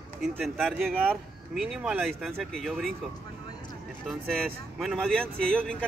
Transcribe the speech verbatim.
intentar llegar mínimo a la distancia que yo brinco. Entonces, bueno, más bien, si ellos brincan